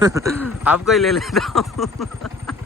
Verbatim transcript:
आपको ही ले लेता हूँ।